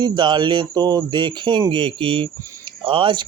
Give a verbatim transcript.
डालें तो देखेंगे कि आज